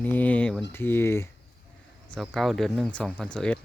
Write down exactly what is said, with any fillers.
นี่วันที่ยี่สิบเก้าเดือนหนึ่งสองพันยี่สิบเอ็ด